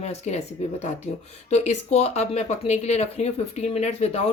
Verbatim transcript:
मैं उसकी रेसिपी बताती हूँ। तो इसको अब मैं पकने के लिए रख रही हूँ फिफ्टीन मिनट्स विदाउट